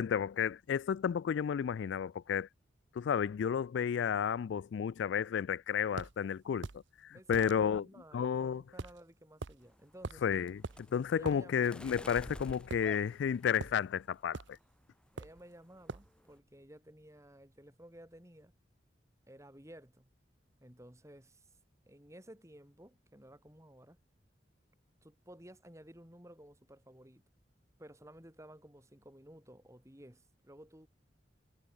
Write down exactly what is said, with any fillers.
Porque eso tampoco yo me lo imaginaba, porque tú sabes, yo los veía a ambos muchas veces en recreo, hasta en el curso, Exacto, pero normal, no, no, nunca nada de que más allá. Entonces, sí, entonces como ella, que me parece como que interesante esa parte. ella me llamaba porque ella tenía, el teléfono que ella tenía era abierto. Entonces, en ese tiempo, que no era como ahora, tú podías añadir un número como super favorito, pero solamente te daban como cinco minutos o diez. Luego tú